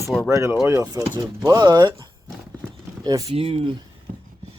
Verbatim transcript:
for a regular oil filter, but if you